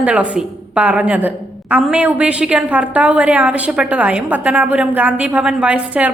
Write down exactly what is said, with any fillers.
തുളസി പറഞ്ഞത്. അമ്മയെ ഉപേക്ഷിക്കാൻ ഭർത്താവ് വരെ ആവശ്യപ്പെട്ടതായും പത്തനാപുരം ഗാന്ധി ഭവൻ വൈസ് ചെയർമാൻ